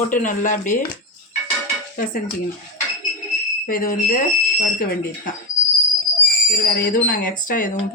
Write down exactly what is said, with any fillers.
போட்டு நல்லா அப்படியே பிசைஞ்சிக்கணும். இப்போ இது வந்து வறுக்க வேண்டியது தான். இது வேறு எதுவும் நாங்கள் எக்ஸ்ட்ரா எதுவும்